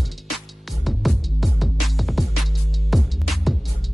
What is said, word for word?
(no speech)